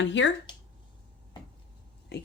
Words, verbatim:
here.